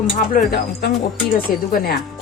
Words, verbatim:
좀 합을 좀 어삐를 세두거냐